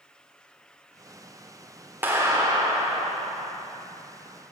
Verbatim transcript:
(no speech)